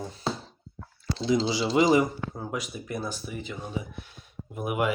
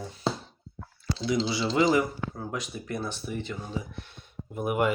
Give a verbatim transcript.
Один вже вилив, бачите, пена стоїть, його треба виливає.